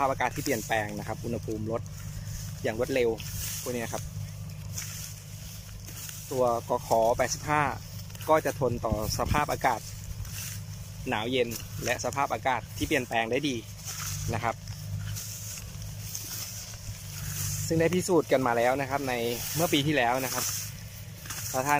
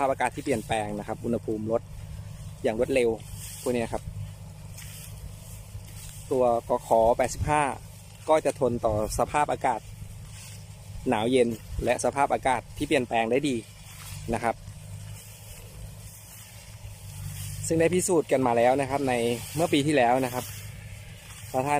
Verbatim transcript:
ภาพอากาศที่เปลี่ยนแปลงนะครับอุณหภูมิลดอย่างรวดเร็วพวกนี้ครับตัวกขแปดสิบห้าก็จะทนต่อสภาพอากาศหนาวเย็นและสภาพอากาศที่เปลี่ยนแปลงได้ดีนะครับซึ่งได้พิสูจน์กันมาแล้วนะครับในเมื่อปีที่แล้วนะครับพระท่าน